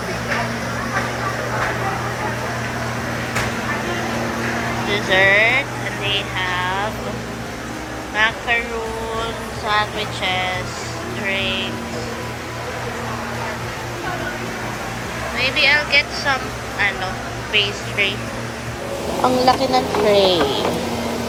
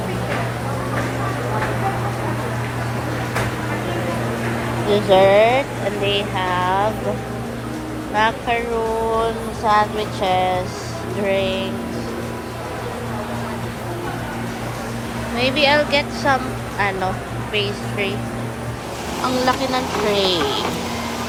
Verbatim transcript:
Dessert, and they have macaroon, sandwiches, drinks. Maybe I'll get some ano, pastry. Ang laki ng tray.